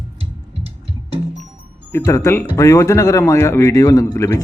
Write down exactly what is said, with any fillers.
ഇത്തരത്തിൽ പ്രയോജനകരമായ വീഡിയോ നിങ്ങൾക്ക് ലഭിക്കും.